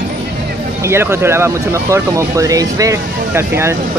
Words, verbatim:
y ya lo controlaba mucho mejor, como podréis ver, que al final